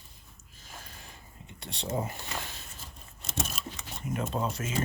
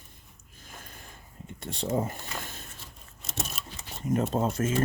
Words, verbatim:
Get this all cleaned up off of here.